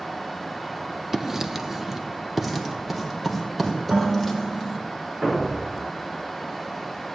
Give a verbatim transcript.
(no speech)